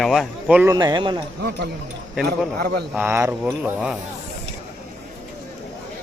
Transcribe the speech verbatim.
పళ్ళు ఉన్నాయా ఏమన్నా? ఎన్ని పళ్ళు? ఆరు పళ్ళు.